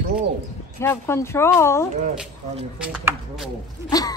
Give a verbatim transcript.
control. You have control? Yes, I have full control.